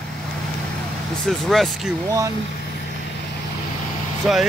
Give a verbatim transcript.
This is Rescue One. So I